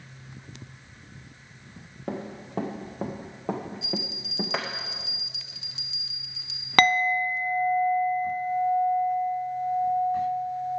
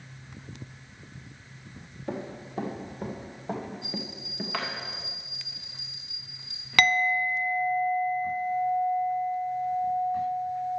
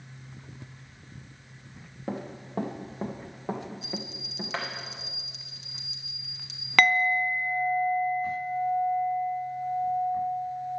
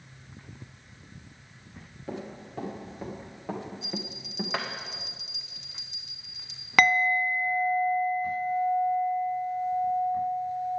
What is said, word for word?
(no speech)